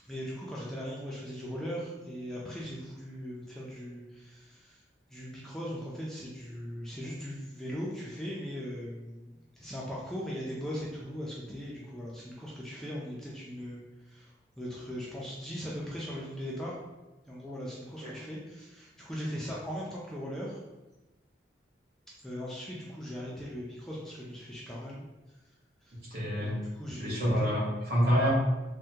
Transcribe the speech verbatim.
Mais du coup, quand j'étais à La Réunion, ouais, je faisais du roller. Et après, j'ai voulu faire du, du bicross. Donc en fait, c'est du, c'est juste du vélo que tu fais, mais euh, c'est un parcours et il y a des bosses et tout à sauter. Du coup, voilà, c'est une course que tu fais. On est peut-être une, on doit être, je pense, dix à peu près sur la ligne de départ. Et en gros, voilà, c'est une course que tu fais. Du coup, j'ai fait ça en même temps que le roller. Euh, ensuite, du coup, j'ai arrêté le bicross parce que je me suis fait super mal. C'était du coup, j'ai sur euh, fin de carrière.